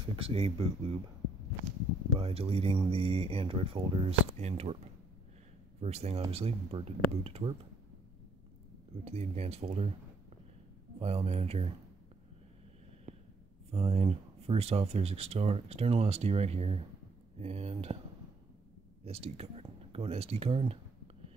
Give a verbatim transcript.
Fix a boot loop by deleting the Android folders in Twerp. First thing, obviously, boot to Twerp. Go to the advanced folder, file manager. Find, first off, there's exter external S D right here, and S D card. Go to S D card,